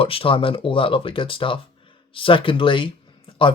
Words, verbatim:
watch time and all that lovely good stuff. Secondly, I've